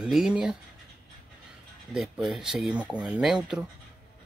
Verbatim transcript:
línea, después seguimos con el neutro